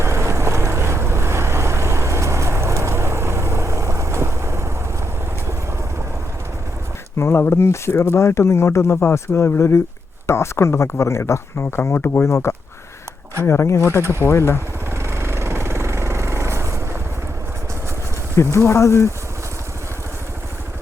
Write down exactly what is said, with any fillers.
നമ്മൾ അവിടെ നിന്ന് ചെറുതായിട്ടൊന്ന് ഇങ്ങോട്ട് വന്ന പാസ് ഇവിടെ ഒരു ടാസ്ക് ഉണ്ടെന്നൊക്കെ പറഞ്ഞു കേട്ടോ. നമുക്ക് അങ്ങോട്ട് പോയി നോക്കാം. ഇറങ്ങി ഇങ്ങോട്ടൊക്കെ പോയല്ല. എന്തുവാടാ അത്?